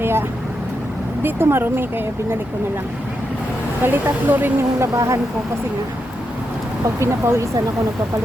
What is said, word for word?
Kaya dito marumi, kaya binalik ko na lang. Bali tatlo rin yung labahan ko kasi nga pag pinapawisan ako nagpapalit